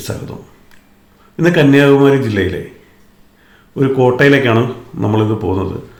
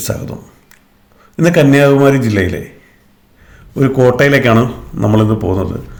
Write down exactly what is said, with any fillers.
സ്വാഗതം. ഇന്ന് കന്യാകുമാരി ജില്ലയിലെ ഒരു കോട്ടയിലേക്കാണ് നമ്മളിന്ന് പോകുന്നത്.